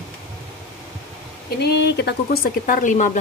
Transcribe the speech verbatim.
Ini kita kukus sekitar lima belas